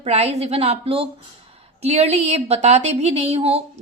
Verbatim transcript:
price even आप लोग clearly ये बताते भी नहीं हो